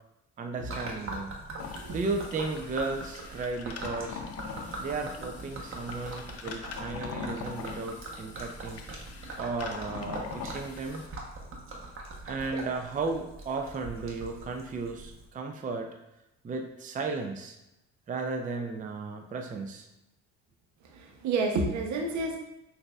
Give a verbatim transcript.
understanding them. Do you think girls cry because they are hoping someone will finally listen without interrupting or uh, fixing them? And uh, how often do you confuse comfort with silence rather than uh, presence? Yes, presence is